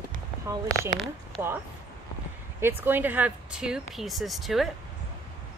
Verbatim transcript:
polishing cloth. It's going to have two pieces to it.